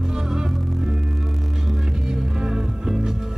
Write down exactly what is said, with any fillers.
(no speech)